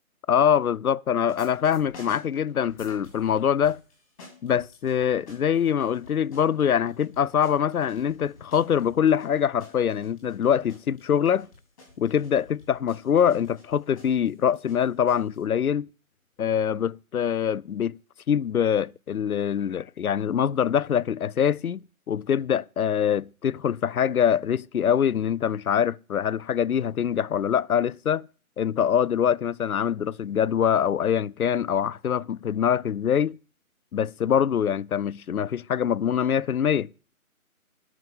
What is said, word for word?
آه بالضبط، أنا أنا فاهمِك ومعاكِ جدًا في ال في الموضوع ده، بس زي ما قُلت لِك برضه يعني هتبقى صعبة مثلًا إن أنت تخاطر بكل حاجة حرفيًا، إن أنت دلوقتي تسيب شغلك وتبدأ تفتح مشروع أنت بتحط فيه رأس مال طبعًا مش قليل، آآ بت بتسيب ال ال يعني مصدر دخلك الأساسي، وبتبدأ آآ تدخل في حاجة risky أوي إن أنت مش عارف هل الحاجة دي هتنجح والّا لأ لسه، أنت آه دلوقتي مثلًا عامل دراسة جدوى أو أيًا كان أو هاحسبها ف في دماغك إزاي، بس برضه يعني أنت مش ما فيش حاجة مضمونة مية في المية.